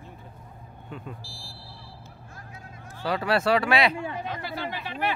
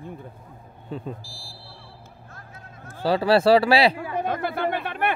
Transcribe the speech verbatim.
shot में shot में